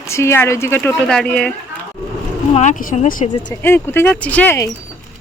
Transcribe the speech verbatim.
যাচ্ছি আর ওইদিকে টোটো দাঁড়িয়ে। মা কি সুন্দর সেজেছে। এই কোথায় যাচ্ছিস? এই